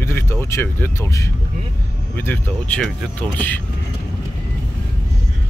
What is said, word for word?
ვიდრით და ოთ შევიდეთ თოლში. ვიდრით და ოთ შევიდეთ თოლში.